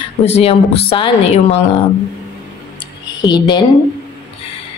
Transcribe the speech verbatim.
gusto niyang buksan yung mga hidden